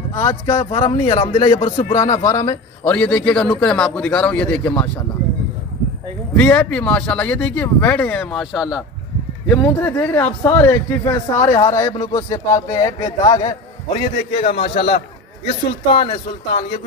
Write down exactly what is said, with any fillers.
आज का फार्म नहीं है अल्हम्दुलिल्लाह, ये बरसों पुराना फार्म है। और ये देखिएगा नुक्कड़ मैं आपको दिखा रहा हूँ, ये देखिए माशाल्लाह वीआईपी माशाल्लाह। ये देखिए बैठे हैं माशाल्लाह। ये मुंदरे देख रहे हैं आप, सारे एक्टिव हैं, सारे हरा है, बनुको से पाक पे है, बेदाग है। और ये देखिएगा माशाल्लाह ये सुल्तान है, सुल्तान। ये